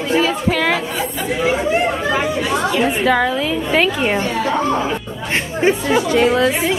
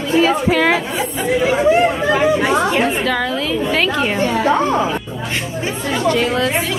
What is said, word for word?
See his parents? Miss Darley, thank you. This is Jayla's